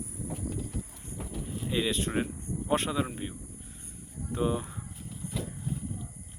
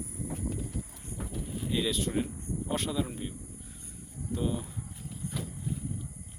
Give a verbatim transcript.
এই রেস্টুরেন্ট, অসাধারণ ভিউ। তো